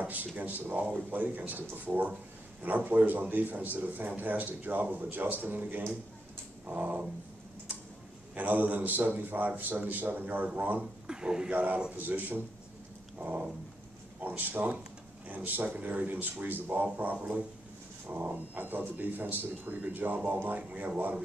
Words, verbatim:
practiced against it all. We played against it before. And our players on defense did a fantastic job of adjusting in the game. Um, and other than the seventy-five, seventy-seven yard run where we got out of position um, on a stunt, and the secondary didn't squeeze the ball properly, um, I thought the defense did a pretty good job all night, and we have a lot of